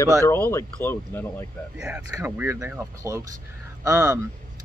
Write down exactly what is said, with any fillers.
Yeah, but, but they're all like clothed, and I don't like that. Yeah, it's kind of weird. They all have cloaks. Um,